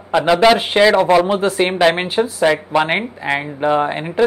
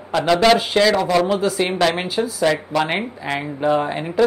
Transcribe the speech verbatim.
another shed of almost the same dimensions at one end, and uh, an interesting